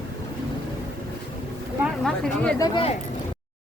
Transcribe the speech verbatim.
Más querido, ¿de qué?